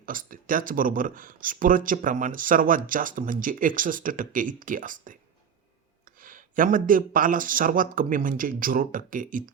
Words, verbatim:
असते. त्याचबरोबर स्फुरदचे प्रमाण सर्वात जास्त म्हणजे एकसष्ट टक्के इतके असते. यामध्ये पाला सर्वात कमी म्हणजे झिरो टक्के इतके